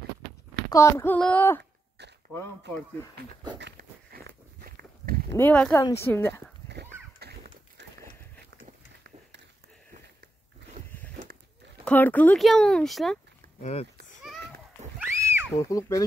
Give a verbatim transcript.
Korkulu. Paramparça ettim. Bir bakalım şimdi. Korkuluk yamulmuş lan. Evet. Korkuluk beni